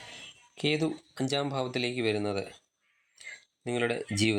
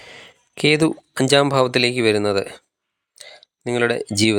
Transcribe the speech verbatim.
കേതു അഞ്ചാം ഭാവത്തിലേക്ക് വരുന്നത് നിങ്ങളുടെ ജീവിതം